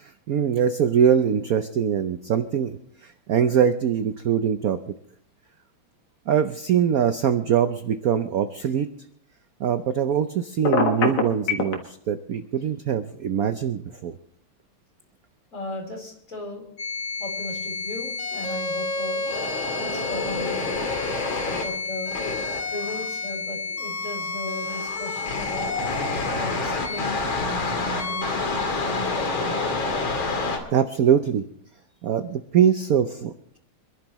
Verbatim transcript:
Mm, that's a real interesting and something anxiety including topic. I've seen uh, some jobs become obsolete, uh, but I've also seen new ones emerge that we couldn't have imagined before. Uh, just the optimistic view, and I hope uh, it's for the good that uh, prevails, uh, but it does uh, raise question about uh, discipline and accountability. Absolutely. Uh, the pace of